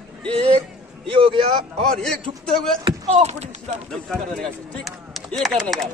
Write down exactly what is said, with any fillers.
एक ये हो गया और एक झुकते हुए और ठीक ये करने का